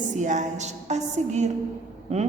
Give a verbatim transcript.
essenciais a seguir. Hum?